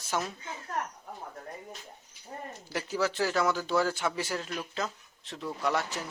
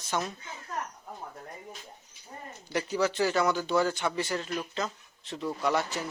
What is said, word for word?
Sound দেখতে পাচ্ছ, এটা আমাদের দু হাজার ছাব্বিশের লুকটা, শুধু কালার চেঞ্জ।